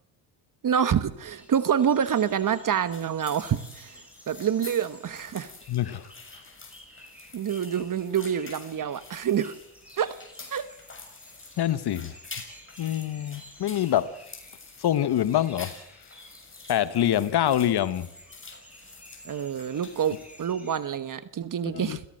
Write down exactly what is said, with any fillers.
เนาะทุกคนพูดเป็นคำเดียวกันว่าจานเงาเงาแบบเลื่อมๆดูดูดูมีอยู่ลำเดียวอ่ะดูนั่นสิไม่มีแบบทรงอย่างอื่นบ้างเหรอแปดเหลี่ยมเก้าเหลี่ยมเออลูกกบลูกบอลอะไรเงี้ยกินกินกิน